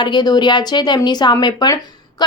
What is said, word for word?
માર્ગે દોર્યા છે તેમની સામે પણ